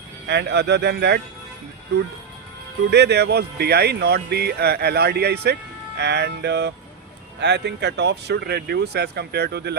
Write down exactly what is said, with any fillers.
And other than that, to, today there was D I, not the uh, L R D I set, and uh, I think cutoff should reduce as compared to the